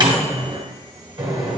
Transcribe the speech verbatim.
(no speech)